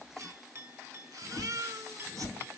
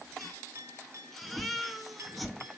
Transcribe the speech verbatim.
(no speech)